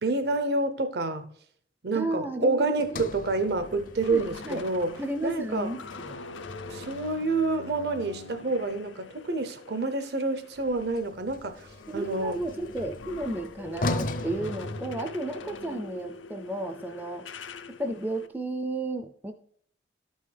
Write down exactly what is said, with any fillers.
ビーガン用とか、なんかああ、ありオーガニックとか今売ってるんですけはい、ど、あります何かね。そういうものにした方がいいのか、特にそこまでする必要はないのか、なんかそあれはの、もうちょっと好みかなっていうのと、あと中ちゃんによっても、その、やっぱり病気に